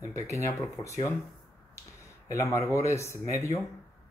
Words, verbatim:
en pequeña proporción. El amargor es medio